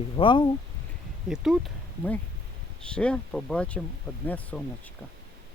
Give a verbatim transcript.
Вау! І тут ми ще побачимо одне сонечко.